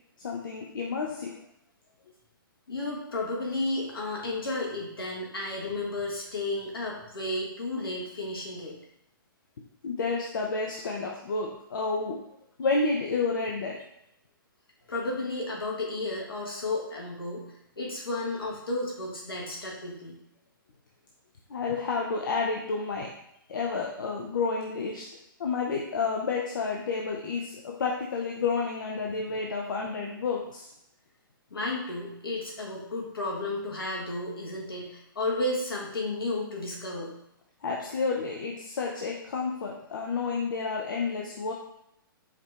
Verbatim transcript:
something immersive. You probably uh, enjoy it then. I remember staying up way too late finishing it. That's the best kind of book. Oh, when did you read that? Probably about a year or so ago. It's one of those books that stuck with me. I'll have to add it to my ever uh, growing list. My big, uh, bedside table is practically groaning under the weight of one hundred books. Mine too. It's a good problem to have though, isn't it? Always something new to discover. Absolutely, it's such a comfort uh, knowing there are endless works.